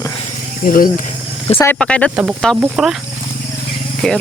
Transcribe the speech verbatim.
Irog. Kasay pa kay dat tabok-tabok ra.